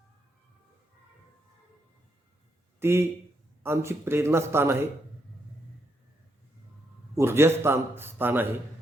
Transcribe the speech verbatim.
ती आमची प्रेरणास्थान आहे, ऊर्जास्थान स्थान आहे.